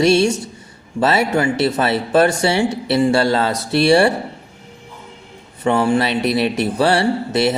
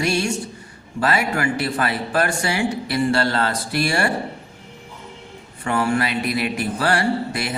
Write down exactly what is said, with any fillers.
increased by twenty-five percent in the last year. From nineteen eighty-one, they